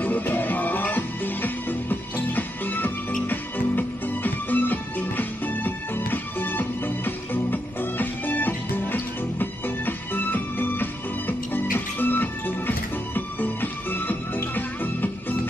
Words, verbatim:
(no speech)